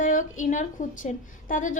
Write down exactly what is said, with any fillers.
inner খুঁজছেন তাদের